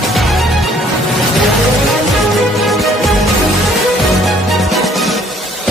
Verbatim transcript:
(no speech)